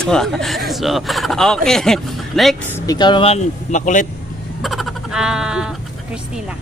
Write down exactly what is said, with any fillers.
to. So, okay. Next, ikaw naman makulit. Ah, uh, Christina.